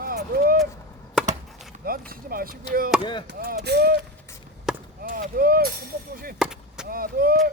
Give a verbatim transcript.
하나, 둘. 나한테 치지 마시고요. 예. 하나, 둘. 하나, 둘. 손목 조심. 하나, 둘.